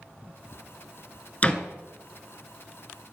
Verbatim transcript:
(no speech)